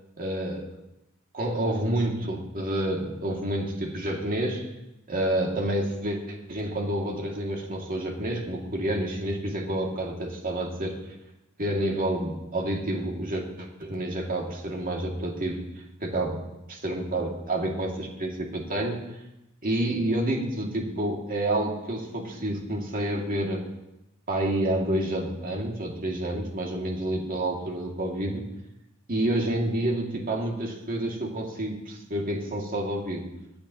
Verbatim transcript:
eh, com- houve muito de, houve muito tipo japonês, eh, também se vê de vez em quando houve outras línguas que não são o japonês, como o coreano e chinês, por isso é que eu há bocado até te estava a dizer que a nível auditivo o japonês acaba por ser o mais apelativo, que acaba por ser um bocado a ver com essa experiência que eu tenho. E, e eu digo-te, tipo, é algo que eu, se for preciso, comecei a ver pá, aí há dois an- anos ou três anos, mais ou menos ali pela altura do Covid. E hoje em dia, do tipo, há muitas coisas que eu consigo perceber o que é que são só de ouvido.